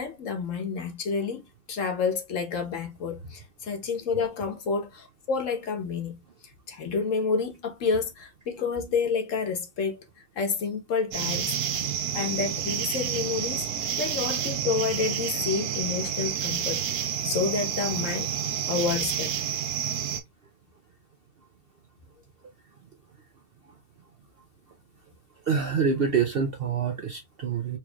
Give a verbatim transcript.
And the mind naturally travels like a backward, searching for the comfort for like a meaning. Childhood memory appears because they like a respect a simple times and that recent memories may not be provided the same emotional comfort so that the mind avoids them. Repetition thought story